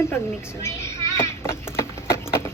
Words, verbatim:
Pag-mix.